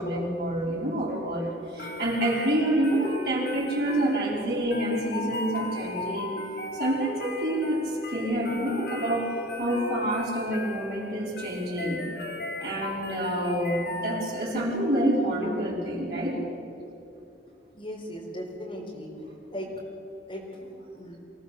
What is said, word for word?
morning or you know or and every year you know when temperatures are rising and seasons are changing, sometimes I feel scared you know about how fast our environment is changing. And uh, that's uh, something very horrible thing, right? Yes, yes, definitely. Like it.